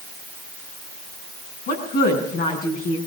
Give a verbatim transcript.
What good can I do here?